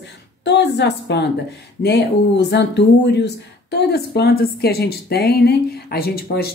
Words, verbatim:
todas as plantas, né? Os antúrios, todas as plantas que a gente tem, né? A gente pode